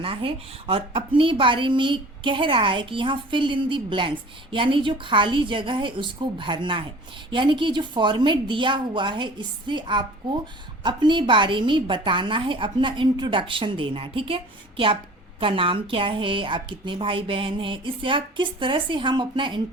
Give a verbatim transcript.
है और अपनी बारे में कह रहा है कि यहाँ फिल इन दी ब्लैंक्स, यानी जो खाली जगह है उसको भरना है। यानी कि जो फॉर्मेट दिया हुआ है इससे आपको अपने बारे में बताना है, अपना इंट्रोडक्शन देना है। ठीक है, कि आपका नाम क्या है, आप कितने भाई बहन हैं, इससे आप किस तरह से हम अपना